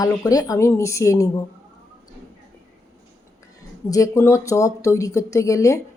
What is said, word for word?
ভালো করে আমি মিশিয়ে নিব। যে কোনো চপ তৈরি করতে গেলে